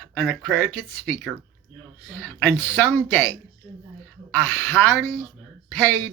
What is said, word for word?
an accredited speaker, and someday a highly paid